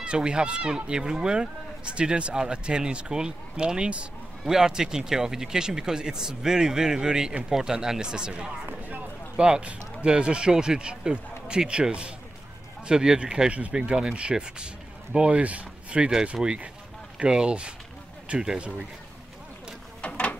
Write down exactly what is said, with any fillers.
So we have school everywhere. Students are attending school mornings. We are taking care of education because it's very, very, very important and necessary. But there's a shortage of teachers, so the education is being done in shifts. Boys, three days a week. Girls, two days a week.